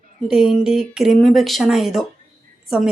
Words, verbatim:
అంటే ఏంటి క్రిమి భక్షణ ఏదో సమ్